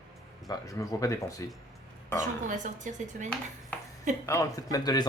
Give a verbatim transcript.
Bah, je me vois pas dépenser. Sachant qu'on va sortir cette semaine. Ah, on va peut-être mettre de l'essence.